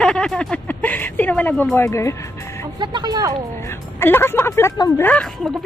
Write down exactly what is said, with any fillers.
Sino ba nag-burger? Ang flat na kaya oh. Ang lakas maka-flat ng blocks. Mag